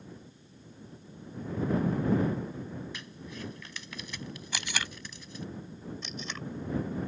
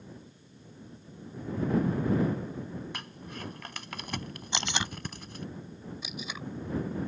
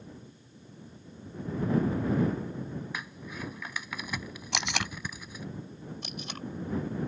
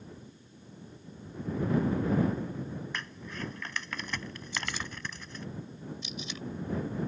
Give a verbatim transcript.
(no speech)